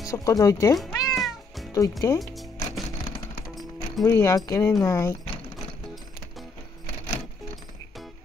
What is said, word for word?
そこどいて。どいて。無理、開けれない。